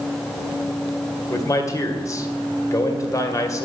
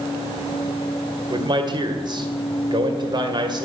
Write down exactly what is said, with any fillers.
With my tears, go into thine eyesight.